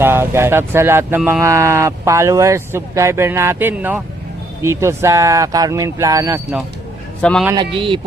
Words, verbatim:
Uh, Shout sa lahat ng mga followers, subscriber natin, no, dito sa Carmen Planas, no. Sa mga nag-iipon